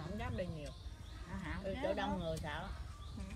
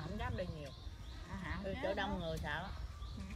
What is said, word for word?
Không dám đi nhiều. Hả? Ừ, chỗ đông người sợ.